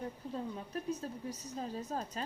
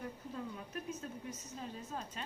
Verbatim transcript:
kullanılmakta. Biz de bugün sizlerle zaten